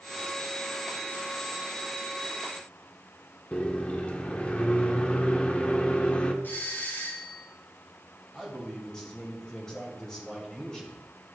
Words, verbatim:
I believe this is when he thinks I dislike English.